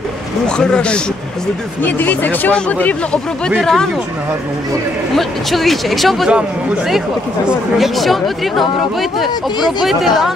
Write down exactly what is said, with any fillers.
Ну хорошо. Ні, дивіться, якщо вам потрібно обробити рану, чоловіче, якщо вам потрібно, якщо вам потрібно обробити, обробити рану,